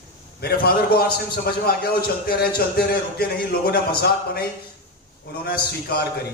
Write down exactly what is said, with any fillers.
मेरे फादर को आरसीएम समझ में आ गया, वो चलते रहे चलते रहे रुके नहीं, लोगों ने मजाक बनाई, उन्होंने स्वीकार करी।